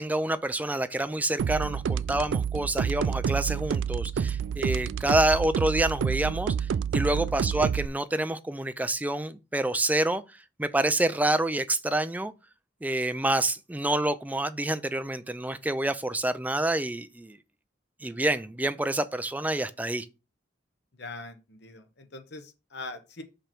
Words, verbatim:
tenga una persona a la que era muy cercano, nos contábamos cosas, íbamos a clase juntos, eh, cada otro día nos veíamos y luego pasó a que no tenemos comunicación, pero cero. Me parece raro y extraño, eh, más no lo, como dije anteriormente, no es que voy a forzar nada y, y, y bien, bien por esa persona y hasta ahí. Ya, entendido. Entonces, ah, sí,